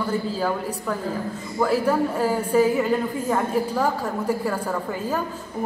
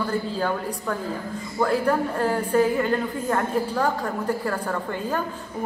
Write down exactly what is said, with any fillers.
المغربية والإسبانية، وأيضا سيعلن فيه عن إطلاق مذكرة رفيعية.